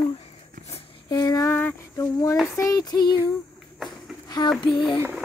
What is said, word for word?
And I don't want to say to you how big